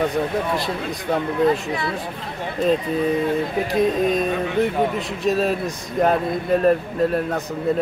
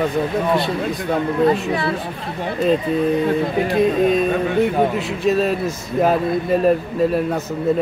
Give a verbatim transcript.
Pazarda, kışın İstanbul'da yaşıyorsunuz. Evet, e, peki e, duygu düşünceleriniz yani neler neler nasıl neler